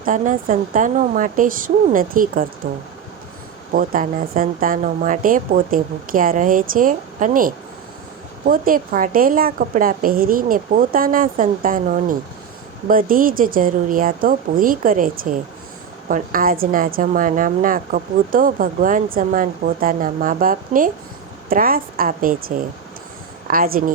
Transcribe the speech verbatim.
પોતાના સંતાનો માટે શું નથી કરતો? પોતાના સંતાનો માટે પોતે ભૂખ્યા રહે છે અને પોતે ફાટેલા કપડાં પહેરીને પોતાના સંતાનોની બધી જ જરૂરિયાતો પૂરી કરે છે. પણ આજના જમાનાના કપૂતો ભગવાન સમાન પોતાના મા બાપને ત્રાસ આપે છે. આજની